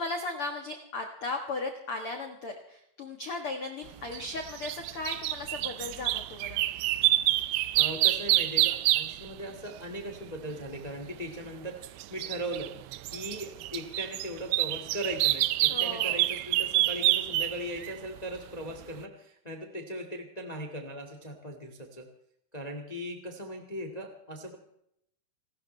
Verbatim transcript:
मला सांगा म्हणजे आता परत आल्यानंतर तुमच्या दैनंदिन आयुष्यामध्ये असं काय तुम्हाला असा बदल जाणवतो बरं? अ, कसं आहे माहिती आहे का, आयुष्यामध्ये असं अनेक असे बदल झाले, कारण की त्याच्यानंतर मी ठरवलं की एकट्याने तेवढा प्रवास करायचा नाही. एकट्याने हो. करायचं असेल तर सकाळी किंवा संध्याकाळी यायचं असेल तरच प्रवास करणं, नाहीतर त्याच्या व्यतिरिक्त नाही करणार असं चार पाच दिवसाचं. कारण की कसं माहिती आहे का, असं